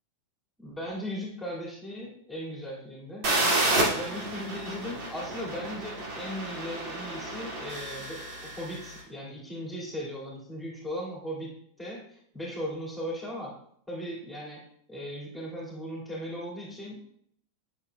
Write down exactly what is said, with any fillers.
Bence Yüzük Kardeşliği en güzel filmdi. Ya ben ilk filmde izledim. Aslında bence en iyilerinin iyisi eee, The Hobbit, yani ikinci seri olan, ikinci üçlü olan Hobbit'te Beş Ordunun Savaşı, ama tabii yani eee Yüzüklerin Efendisi bunun temeli olduğu için